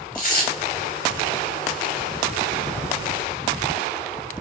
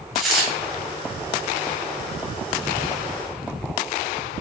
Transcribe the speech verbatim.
(no speech)